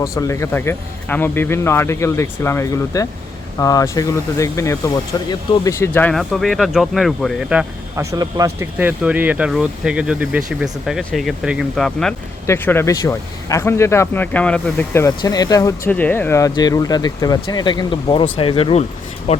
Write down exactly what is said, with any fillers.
বছর লেখা থাকে। আমি বিভিন্ন আর্টিকেল দেখছিলাম এগুলোতে, সেগুলোতে দেখবেন এত বছর, এত বেশি যায় না। তবে এটা যত্নের উপরে, এটা আসলে প্লাস্টিক থেকে তৈরি, এটা রোদ থেকে যদি বেশি বেঁচে থাকে সেই ক্ষেত্রে কিন্তু আপনার টেকসইটা বেশি হয়। এখন যেটা আপনার ক্যামেরাতে দেখতে পাচ্ছেন এটা হচ্ছে যে যে রুলটা দেখতে পাচ্ছেন এটা কিন্তু বড় সাইজের রুল,